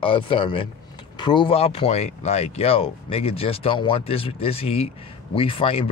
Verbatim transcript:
uh, Thurman, prove our point. Like, yo, nigga just don't want this this heat. We fighting